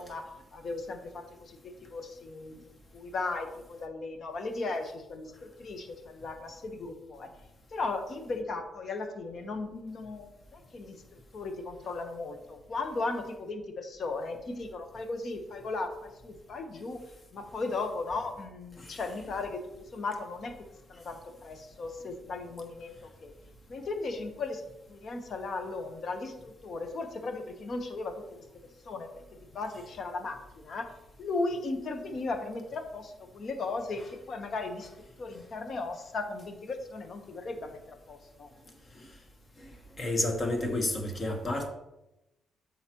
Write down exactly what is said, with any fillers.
avevo sempre fatto i cosiddetti corsi in cui vai tipo dalle nove alle dieci, c'è l'istruttrice, c'è la classe di gruppo, eh. Però in verità poi alla fine non, non è che gli istruttori ti controllano molto, quando hanno tipo venti persone ti dicono fai così, fai colà, fai su, fai giù, ma poi dopo no, mm, cioè mi pare che tutto sommato non è che ti stanno tanto presso se sbagli un movimento che... Mentre invece in quell'esperienza là a Londra l'istruttore, forse proprio perché non c'aveva tutte queste persone, perché di base c'era la macchina, lui interveniva per mettere a posto quelle cose che poi magari l'istruttore in carne e ossa con venti persone non ti verrebbe a mettere a posto. È esattamente questo, perché a parte